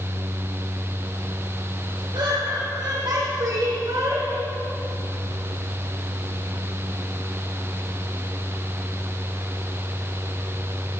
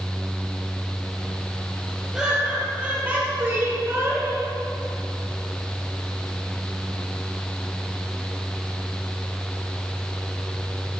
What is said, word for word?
That's pretty good.